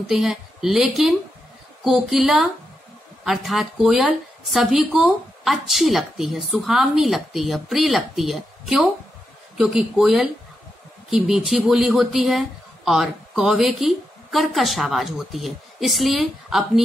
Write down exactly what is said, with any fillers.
होते हैं, लेकिन कोकिला अर्थात कोयल सभी को अच्छी लगती है, सुहावनी लगती है, प्रिय लगती है। क्यों? क्योंकि कोयल की मीठी बोली होती है और कौवे की कर्कश आवाज होती है, इसलिए अपनी